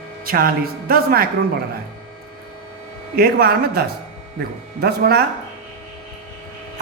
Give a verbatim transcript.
छियालीस, दस माइक्रोन बढ़ रहा है एक बार में, दस। देखो दस बढ़ा,